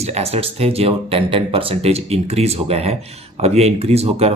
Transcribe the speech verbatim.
Assets थे जो ten ten percentage increase हो गए हैं। अब ये इंक्रीज होकर